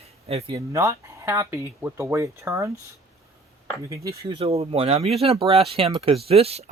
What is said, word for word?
If you're not happy with the way it turns, you can just use a little bit more. Now I'm using a brass hammer because this